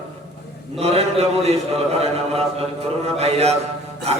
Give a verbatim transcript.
নরেন্দ্র মোদী সরকারের নাম রাজনৈতিক করোনা ভাইরাস